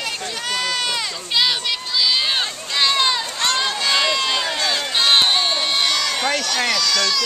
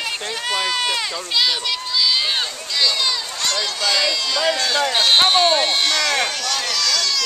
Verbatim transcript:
Same flag, except go to the middle. Face mask. Face mask. Come on. Face mask.